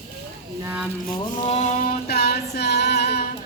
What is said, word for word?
นะโมตัสสะ